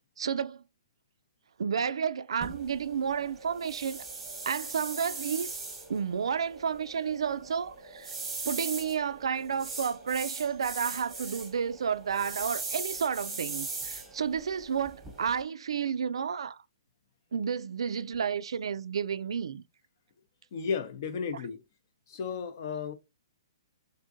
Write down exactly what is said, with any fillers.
So the where we are g- I'm getting more information, and somewhere these more information is also putting me a kind of uh, pressure that I have to do this or that or any sort of things. So this is what I feel, you know, this digitalization is giving me. Yeah, definitely. So uh,